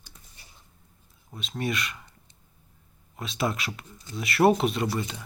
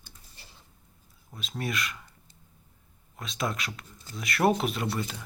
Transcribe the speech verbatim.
ось між, ось так, щоб защолку зробити.